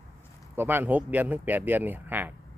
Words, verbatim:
ประมาณหกเดือนถึงแปดเดือนนี่หาก